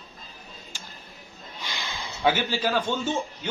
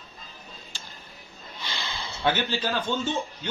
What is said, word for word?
اجيب لك انا فندق